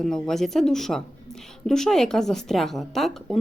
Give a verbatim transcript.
на увазі, це душа. Душа, яка застрягла, так?